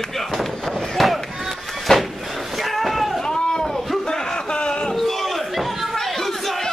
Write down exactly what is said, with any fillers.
Go. One.